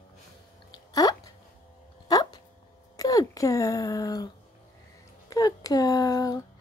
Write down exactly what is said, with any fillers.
Up, up. Good girl. Good girl.